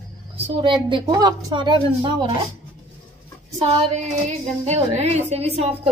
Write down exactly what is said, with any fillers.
सूरज देखो अब सारा गंदा हो रहा है, सारे गंदे हो रहे हैं, इसे भी साफ कर